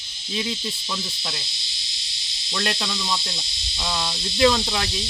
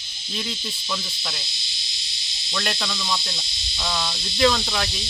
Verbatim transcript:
ಈ ರೀತಿ ಸ್ಪಂದಿಸ್ತಾರೆ. ಒಳ್ಳೆತನದ ಮಾತಿಲ್ಲ, ವಿದ್ಯಾವಂತರಾಗಿ